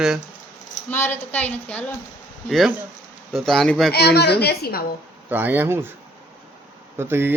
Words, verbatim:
મારે તો કાઈ નથી હાલો એમ તો તો આની પાસે કોઈ છે દેશી માવો તો આયા હું તો તો